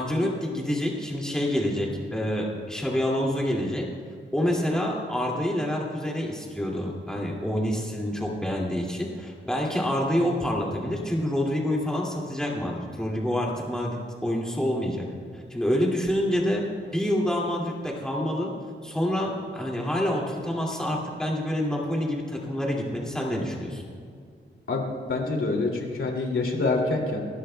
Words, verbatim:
Ancelotti gidecek. Şimdi şey gelecek. E, Xabi Alonso gelecek. O mesela Arda'yı Leverkusen'e istiyordu. Hani oynayışını çok beğendiği için. Belki Arda'yı o parlatabilir. Çünkü Rodrigo'yu falan satacak Madrid. Rodrigo artık Madrid oyuncusu olmayacak. Şimdi öyle düşününce de bir yıl daha Madrid'de kalmalı. Sonra hani hala oturtamazsa artık bence böyle Napoli gibi takımlara gitmeli. Sen ne düşünüyorsun? Abi bence de öyle çünkü hani yaşı da erkenken